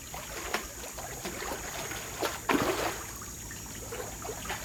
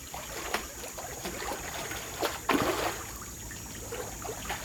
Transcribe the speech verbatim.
(no speech)